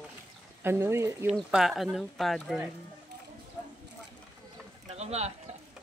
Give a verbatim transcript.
Ano yung pa ano paddle. Nakaba.